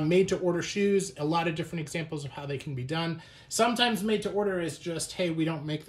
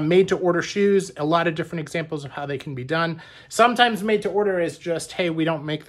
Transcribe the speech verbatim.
Made to order shoes, a lot of different examples of how they can be done. Sometimes made to order is just, hey, we don't make